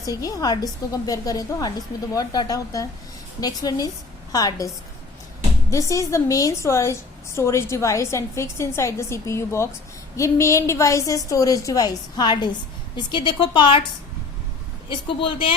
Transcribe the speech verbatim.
जैसे कि hard disk को कंपेयर करें तो हार्ड डिस्क में तो बहुत डाटा होता है। Next one is hard disk. This is the main storage storage device and fixed inside the CPU box. ये मेन डिवाइस है स्टोरेज डिवाइस हार्ड डिस्क। इसके देखो पार्ट्स, इसको बोलते हैं